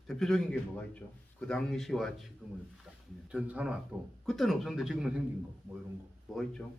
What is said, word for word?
대표적인 게 뭐가 있죠? 그 당시와 지금을 딱 보면 전산화 또 그때는 없었는데 지금은 생긴 거 뭐 이런 거 뭐가 있죠?